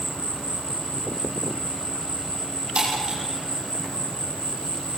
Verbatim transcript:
(no speech)